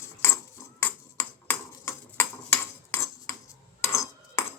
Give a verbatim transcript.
(no speech)